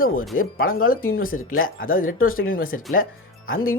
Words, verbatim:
ஒரு பழங்காலத்து யூனிவர்ஸ் இருக்குல்ல, அதாவது ரெட்ரோஸ்டைல் யூனிவர்ஸ் இருக்குல்ல, அந்த